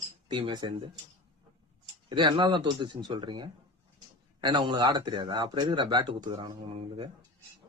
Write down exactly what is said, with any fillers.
டீமே சேர்ந்து. இதே என்னால் தான் தோத்துச்சுன்னு சொல்றீங்க. ஏன்னா உங்களுக்கு ஆட தெரியாதா? அப்புறம் இருக்கிற பேட்டு குத்துக்கிறானுங்க உங்களுக்கு.